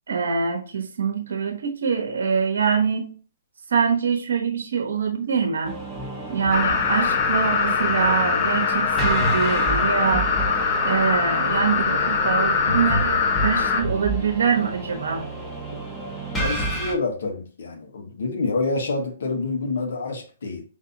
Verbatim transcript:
Eee, kesinlikle öyle. Peki, eee, yani, sence şöyle bir şey olabilir mi? Yani, aşkla mesela gerçek sevgi veya, eee, yan duygular bunlar karşılıklı olabilirler mi acaba? Karıştırıyorlar tabii ki yani. O- Dedim ya, o yaşadıkları duygunun adı aşk değil.